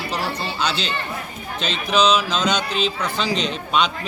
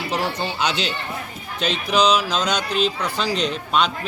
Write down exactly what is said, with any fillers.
કરું છું. આજે ચૈત્ર નવરાત્રિ પ્રસંગે પાંચમી